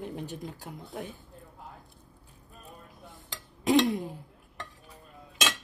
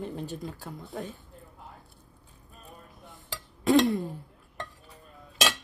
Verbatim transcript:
May manjud magkamot ay.